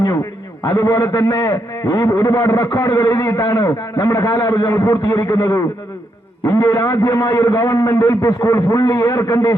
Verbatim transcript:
അതുപോലെ തന്നെ ഈ ഒരുപാട് റെക്കോർഡുകൾ എഴുതിയിട്ടാണ് നമ്മുടെ കാലാവധി നമ്മൾ പൂർത്തീകരിക്കുന്നത്. ഇന്ത്യയിൽ ആദ്യമായി ഒരു government L P school fully air condition